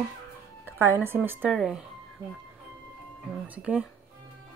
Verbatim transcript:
Kakain na si Mister eh. Uh, sige.